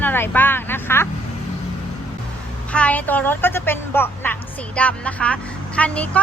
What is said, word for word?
อะไรบ้างนะคะภายในตัวรถก็จะเป็นเบาะหนังสีดำนะคะคันนี้ก็